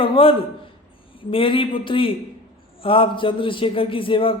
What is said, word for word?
भगवान मेरी पुत्री आप चंद्रशेखर की सेवा